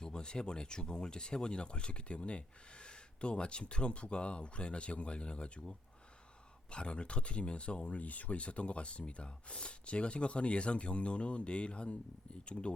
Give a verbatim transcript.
이번 세 번에 주봉을 이제 세 번이나 걸쳤기 때문에 또 마침 트럼프가 우크라이나 재건 관련해 가지고 발언을 터뜨리면서 오늘 이슈가 있었던 것 같습니다. 제가 생각하는 예상 경로는 내일 한 이 정도